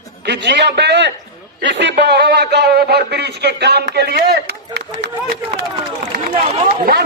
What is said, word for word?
कि जिया में इसी बहवा का ओवरब्रिज के काम के लिए